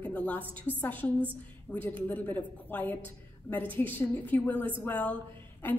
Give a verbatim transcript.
In the last two sessions, we did a little bit of quiet meditation, if you will, as well. And